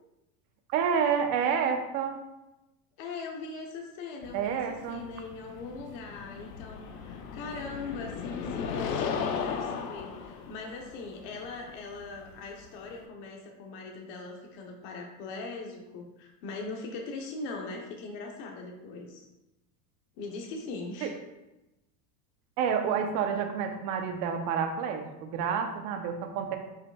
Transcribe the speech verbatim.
É, é essa. É, eu vi essa cena, eu É vi essa cena essa. em algum lugar. Então, caramba, sim, sim, eu também quero saber. Mas assim, ela, ela, a história começa com o marido dela ficando paraplégico, mas não fica triste não, né? Fica engraçada depois. Me diz que sim. É, a história já começa com o marido dela paraplégico. Graças a Deus, não acontece.